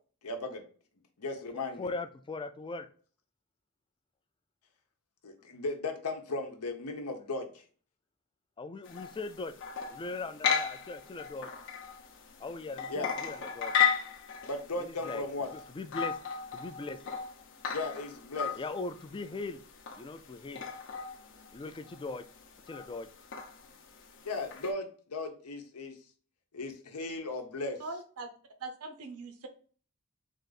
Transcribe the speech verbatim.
Dear Bhagat, just remind for me. At, for at what? That comes from the meaning of Dodge. Uh, we, we say Dodge. Still a Dodge. Oh, yeah. Yeah. But Dodge comes from what? To be blessed. To be blessed. Yeah, it's blessed. Yeah, or to be healed. You know, to heal. You will catch a Dodge. Still a Dodge. Yeah, Dodge, Dodge is, is, is heal or blessed. Dodge, that's, that's something you say.